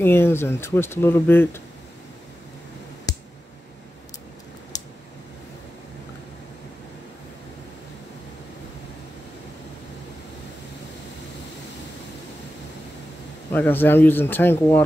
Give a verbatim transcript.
ends and twist a little bit. Like I said, I'm using tank water.